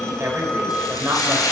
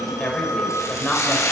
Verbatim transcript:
every week, if not less